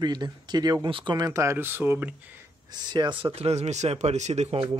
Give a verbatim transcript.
Queria alguns comentários sobre se essa transmissão é parecida com alguma